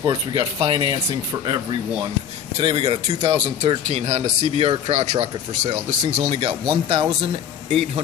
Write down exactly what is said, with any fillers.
Of course, we got financing for everyone. Today we got a two thousand thirteen Honda C B R crotch rocket for sale. This thing's only got one thousand eight hundred